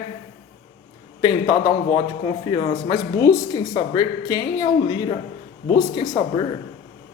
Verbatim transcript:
tentar dar um voto de confiança, mas busquem saber quem é o Lira, busquem saber.